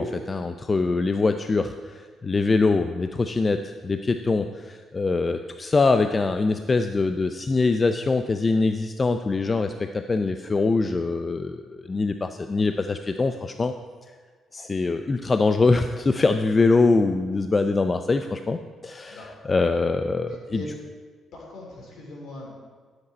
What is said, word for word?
en fait, hein, entre les voitures, les vélos, les trottinettes, les piétons, euh, tout ça avec un, une espèce de, de signalisation quasi inexistante où les gens respectent à peine les feux rouges euh, ni, les ni les passages piétons, franchement, c'est ultra dangereux de faire du vélo ou de se balader dans Marseille, franchement. Euh, et du... Par contre, excusez-moi,